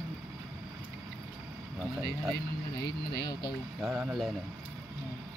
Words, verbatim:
Nó đẩy, nó đẩy, nó đẩy ô tô. Đó, đó nó lên rồi.